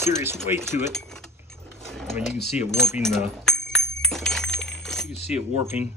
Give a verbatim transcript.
serious weight to it. I mean, you can see it warping the, you can see it warping.